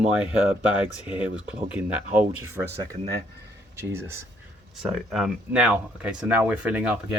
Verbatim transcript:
My uh, bags here was clogging that hole just for a second there. Jesus. So um, now, okay, so now we're filling up again.